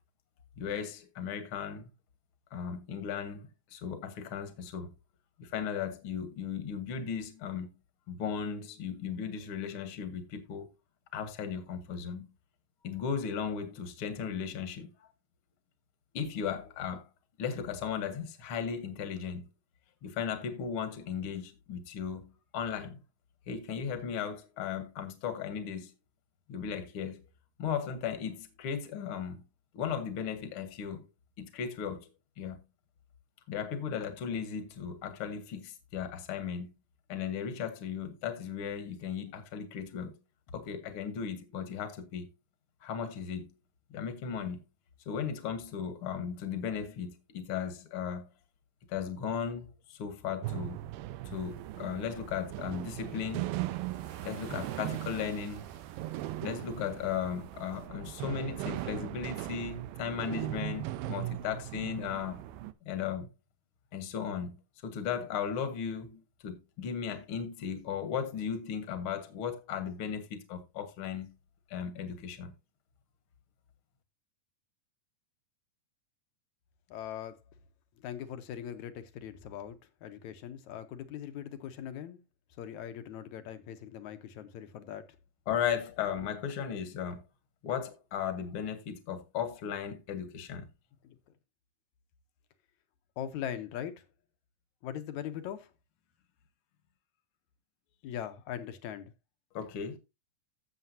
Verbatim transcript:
U S, American, um, England, so Africans, and so you find out that you you you build these um bonds, you you build this relationship with people outside your comfort zone. It goes a long way to strengthen relationship. If you are uh, let's look at someone that is highly intelligent, you find that people want to engage with you online. Hey, can you help me out? um, I'm stuck, I need this. You'll be like, yes. More often time it creates um one of the benefit I feel, it creates wealth. Yeah, there are people that are too lazy to actually fix their assignment, and then they reach out to you. That is where you can y- actually create wealth. Okay, I can do it, but you have to pay. How much is it? You're making money. So when it comes to um to the benefit, it has uh it has gone so far to to uh, let's look at um, discipline. Let's look at practical learning. Let's look at um, uh, um, so many things: flexibility, time management, multitasking, uh, and um, and so on. So to that, I would love you to give me an intake, or what do you think about what are the benefits of offline um, education? Uh, Thank you for sharing a great experience about educations. Uh, could you please repeat the question again? Sorry, I did not get. I'm facing the mic issue. I'm sorry for that. All right. Uh, my question is, um, what are the benefits of offline education? Offline, right? What is the benefit of? Yeah, I understand. Okay.